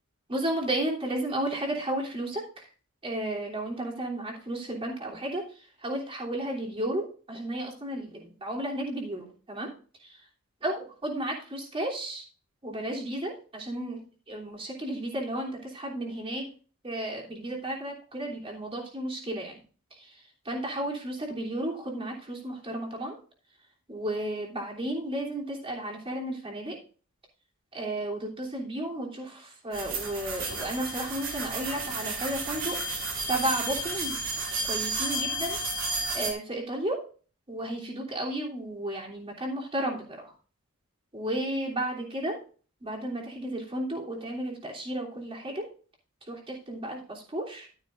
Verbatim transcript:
بص، هو مبدئيا انت لازم اول حاجه تحول فلوسك. اه لو انت مثلا معاك فلوس في البنك او حاجه، حاول تحولها لليورو عشان هي اصلا العمله هناك باليورو، تمام. او خد معاك فلوس كاش وبلاش فيزا، عشان مشاكل الفيزا اللي هو انت تسحب من هناك اه بالفيزا بتاعتك وكده بيبقى الموضوع فيه مشكله يعني. فانت حول فلوسك باليورو، خد معاك فلوس محترمه طبعا. وبعدين لازم تسأل على فعلا الفنادق، آه، وتتصل بيهم وتشوف. آه، و- وانا بصراحه ممكن اقول لك على كذا فندق تبع بوكينج كويسين جدا آه، في ايطاليا، وهيفيدوك قوي، ويعني مكان محترم بصراحه. وبعد كده، بعد ما تحجز الفندق وتعمل التأشيرة وكل حاجة، تروح تختم بقى الباسبور